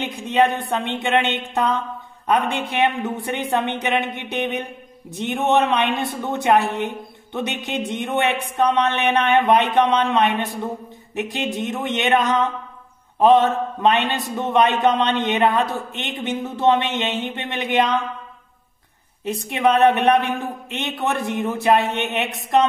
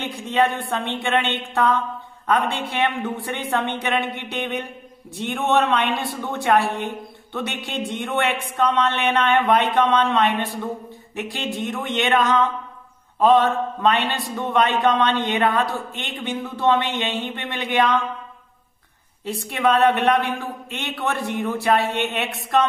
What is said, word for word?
लिख दिया जो समीकरण एक था। अब देखें हम दूसरे समीकरण की टेबल, जीरो और माइनस दो चाहिए, तो देखिए जीरो एक्स का मान लेना है, वाई का मान माइनस दो। देखिए जीरो ये रहा और माइनस दो वाई का मान ये रहा, तो एक बिंदु तो हमें यहीं पे मिल गया। इसके बाद अगला बिंदु एक और जीरो चाहिए, एक्स का